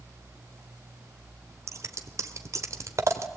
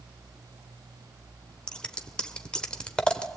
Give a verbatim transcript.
(no speech)